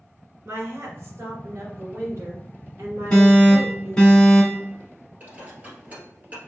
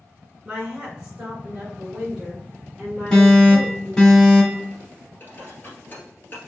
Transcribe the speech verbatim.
My hat's stopping up a winder, and my coat is